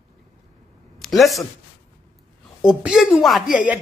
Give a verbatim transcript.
Listen. Obi eni wa ade ye